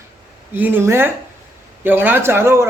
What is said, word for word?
இனிமேல் எவனாச்சும் அதோ ஒரு